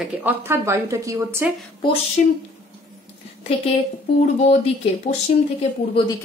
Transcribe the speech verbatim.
থাকে, অর্থাৎ বায়ুটা কি হচ্ছে পশ্চিম থেকে পূর্ব দিকে, পশ্চিম থেকে পূর্ব দিকে